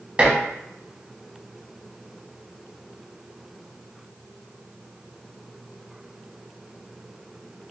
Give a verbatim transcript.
(no speech)